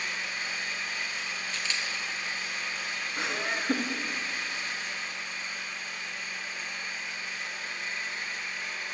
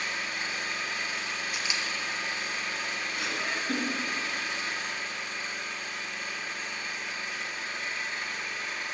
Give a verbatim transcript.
(no speech)